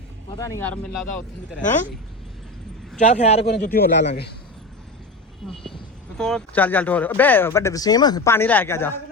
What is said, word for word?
ਪਤਾ ਨਹੀਂ ਯਾਰ ਮੈਨੂੰ ਲੱਗਦਾ ਉੱਥੇ ਵੀ ਕਰਿਆ ਚੱਲ ਖੈਰ ਕੋਈ ਜੁੱਤੀ ਹੋਰ ਲਾ ਲਾਂਗੇ ਚੱਲ ਚੱਲ ਟੋਰ ਬੇ ਵੱਡੇ ਵਸੀਮ ਪਾਣੀ ਲੈ ਕੇ ਆ ਜਾ